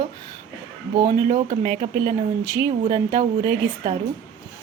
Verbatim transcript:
బోనులో ఒక మేకపిల్లను ఉంచి ఊరంతా ఊరేగిస్తారు.